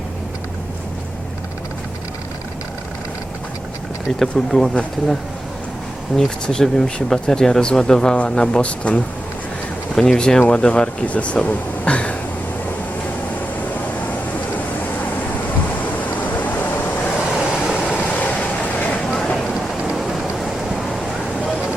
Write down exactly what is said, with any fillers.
I to by było na tyle. Nie chcę, żeby mi się bateria rozładowała na Boston, bo nie wziąłem ładowarki ze sobą.